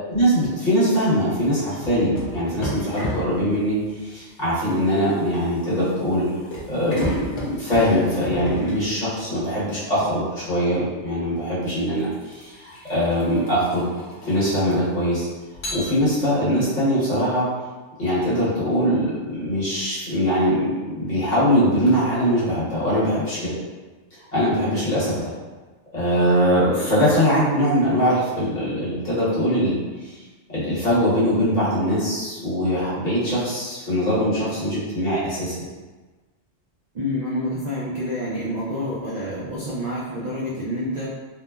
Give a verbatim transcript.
ناس بت في ناس فاهمة، في ناس عارفاني، يعني في ناس من صحابي القريبين مني عارفين إن أنا يعني تقدر تقول آآ فاهم، فيعني مش شخص ما باحبش أخرج شوية، يعني ما باحبش إن أنا آمم أخرج، في ناس فاهمة ده كويس، وفي ناس بقى ناس تانية بصراحة يعني تقدر تقول مش يعني بيحاولوا يجبروني على حاجة أنا مش باحبها، وأنا ما باحبش كده، أنا ما باحبش للأسف ده. آآ فده خلق عندي نوع من أنواع ال ال ال تقدر تقول ال ال الفجوة بيني وبين بعض الناس، وبقيت شخص في نظرهم شخص مش اجتماعي أساسًا. إمم، أنا متفهم كده، يعني الموضوع آآ وصل معاك لدرجة إن أنت